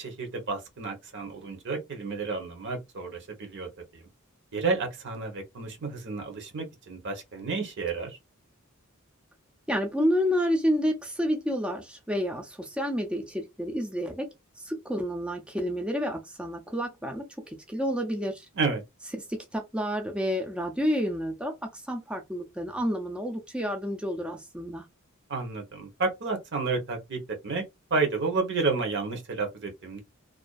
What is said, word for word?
Şehirde baskın aksan olunca kelimeleri anlamak zorlaşabiliyor tabii. Yerel aksana ve konuşma hızına alışmak için başka ne işe yarar? Yani bunların haricinde kısa videolar veya sosyal medya içerikleri izleyerek sık kullanılan kelimeleri ve aksana kulak vermek çok etkili olabilir. Evet. Sesli kitaplar ve radyo yayınları da aksan farklılıklarını anlamına oldukça yardımcı olur aslında. Anladım. Farklı aksanları taklit etmek faydalı olabilir ama yanlış telaffuz ettiğimde